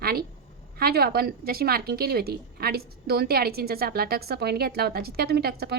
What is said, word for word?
आणि हा जो आपण जशी मार्किंग केली होती अडीच दोन ते अडीच इंचाचा आपला टक्सचा पॉईंट घेतला होता, जितका तुम्ही टक्सचा पॉईंट